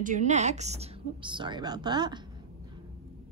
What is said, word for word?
do next, oops, sorry about that.